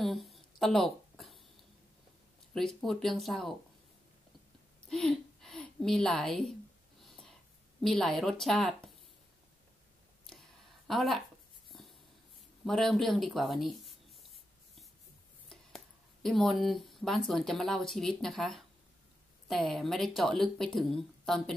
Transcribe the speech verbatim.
ตลกหรือพูดเรื่องเศร้ามีหลายมีหลายรสชาติเอาละมาเริ่มเรื่องดีกว่าวันนี้วิมลบ้านสวนจะมาเล่าชีวิตนะคะแต่ไม่ได้เจาะลึกไปถึงตอนเป็น